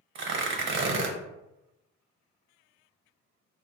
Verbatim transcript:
(no speech)